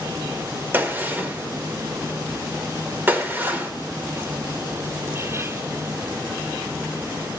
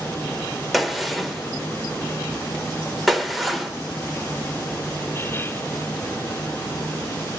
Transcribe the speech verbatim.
(no speech)